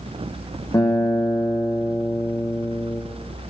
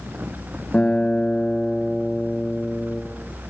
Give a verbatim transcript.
(no speech)